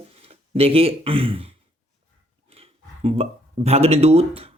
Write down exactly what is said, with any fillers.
देखिए भग्नदूत